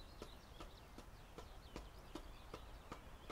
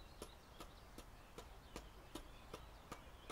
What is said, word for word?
(no speech)